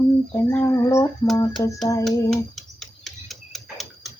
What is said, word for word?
ไปนั่งรถมอเตอร์ไซค์